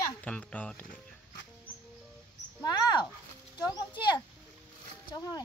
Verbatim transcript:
Trăm đo thì mau cho không chia cho không này